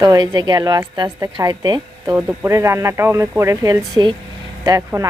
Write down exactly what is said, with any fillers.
তো এই যে গেল আস্তে আস্তে খাইতে। তো দুপুরে রান্নাটাও আমি করে ফেলছি। তো এখন